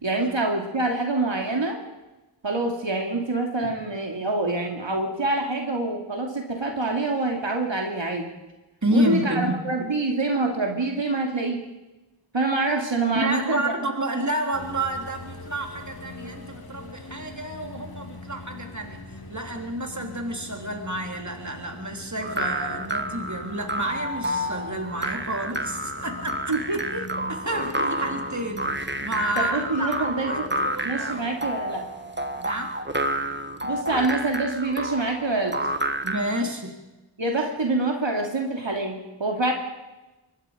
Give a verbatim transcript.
يعني انت عودتيه على حاجه معينه خلاص، يعني انت مثلا اه يعني عودتيه على حاجه وخلاص اتفقتوا عليها وهو هيتعود عليها عادي. وابنك على ما تربيه زي ما هتربيه زي ما هتلاقيه. فانا ما اعرفش، انا ما لا عرفتش برضه، لا والله ده بيطلعوا حاجة تانية، انت بتربي حاجة وهم بيطلعوا حاجة تانية. لا المثل ده مش شغال معايا، لا لا لا مش شايفة النتيجة، لا معايا مش شغال معايا خالص. في الحالتين مع طب بصي المثل ده يشوف ماشي معاكي ولا لا؟ نعم بصي على المثل ده شوفي ماشي معاكي ولا لا؟ ماشي. يا بخت من وفى الراسين في الحلال. هو فعلا